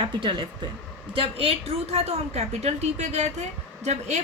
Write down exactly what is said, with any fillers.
Capital F पे। जब ए true था तो हम कैपिटल टी पे गए थे, जब ए